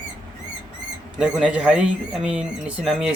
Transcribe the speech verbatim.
দেখুন এই যে হাঁড়ি আমি নিচে নামিয়ে